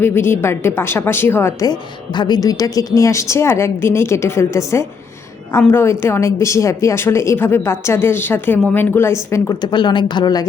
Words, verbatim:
বেবির বার্থডে পাশাপাশি হওয়াতে ভাবি দুইটা কেক নিয়ে আসছে আর একদিনেই কেটে ফেলতেছে। আমরাও এতে অনেক বেশি হ্যাপি। আসলে এভাবে বাচ্চাদের সাথে মোমেন্টগুলো স্পেন্ড করতে পারলে অনেক ভালো লাগে।